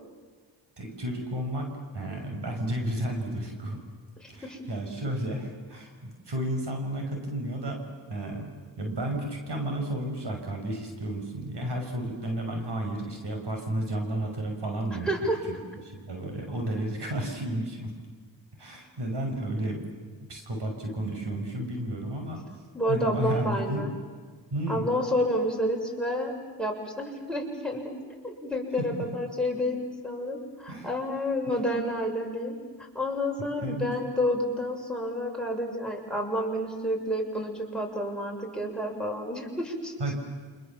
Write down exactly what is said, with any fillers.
Tek çocuk olmak eee, bence güzel bir duygu. Ya şöyle, çoğu insan buna katılmıyor da eee, ya ben küçükken bana sormuşlar kardeş istiyor musun diye. Her sorduklarında ben hayır işte yaparsanız camdan atarım falan diyordum küçük yaşta böyle. O derece karşıymışım. Neden öyle psikopatça konuşuyormuşum bilmiyorum ama Bu arada hani ablam da bayağı aynı. bildiğin hmm, Ablama sormamışlar hiç ve yapmışlar direkt yani. Bizimkiler o kadar şey değilmiş sanırım. Eee, modern aile diyeyim. Ondan sonra ben doğduktan sonra kardeşim, ay, ablam beni sürükleyip bunu çöpe atalım artık yeter falan diyormuş.